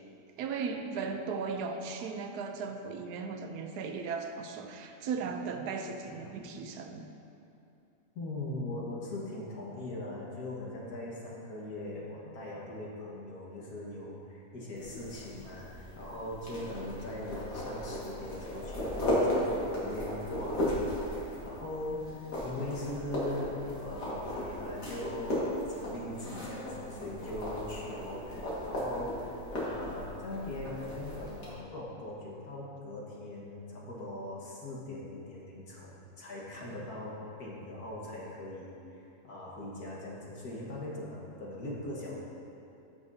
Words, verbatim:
因为人多涌去那个政府医院或者免费医疗场所，自然等待时间也会提升。嗯，我我是挺同意的啦，就好像在上个月，我带了一位朋友，就是有一些事情嘛，然后就可能在晚上十点就去到政府那边挂号，然后因为是呃回来就指定期这样子，所以就去了，然后呃在那边不懂多久，到隔天差不多四点五点凌晨才看得到病，然后才可以啊、呃回家这样子，所以就大概等了等了六个小时。